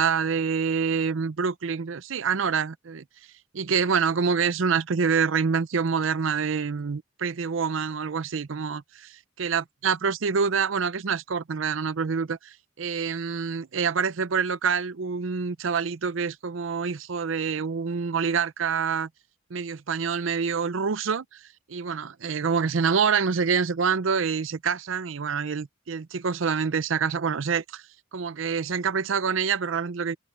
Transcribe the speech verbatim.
de Brooklyn, sí, Anora, eh, y que bueno, como que es una especie de reinvención moderna de mm, Pretty Woman o algo así, como que la, la prostituta, bueno, que es una escort en realidad, no una prostituta, em, eh, aparece por el local un chavalito que es como hijo de un oligarca medio español, medio ruso. Y bueno, eh, como que se enamoran, no sé qué, no sé cuánto, y se casan, y bueno, y el, y el chico solamente se ha casado, bueno, se, como que se ha encaprichado con ella, pero realmente lo que